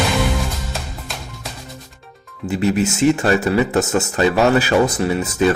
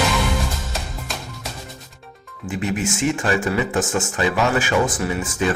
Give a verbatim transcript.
Die B B C teilte mit, dass das taiwanische Außenministerium